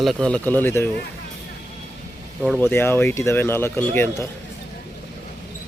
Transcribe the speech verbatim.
ನಾಲ್ಕು ನಾಲ್ಕು ಕಲ್ಲಲ್ಲಿ ಇದ್ದಾವೆ ಇವು ನೋಡ್ಬೋದು ಯಾವ ಹೈಟ್ ಇದ್ದಾವೆ ನಾಲ್ಕು ಕಲ್ಲಿಗೆ ಅಂತ.